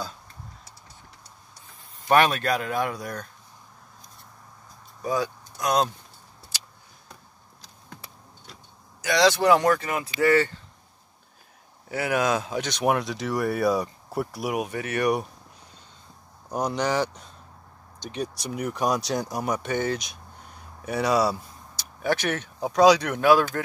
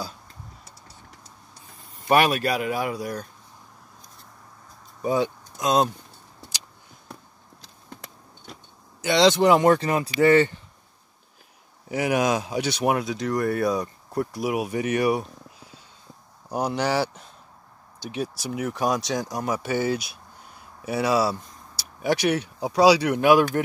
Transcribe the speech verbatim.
Finally got it out of there. But, um, yeah, that's what I'm working on today. And uh, I just wanted to do a uh, quick little video on that to get some new content on my page. And um, actually, I'll probably do another video.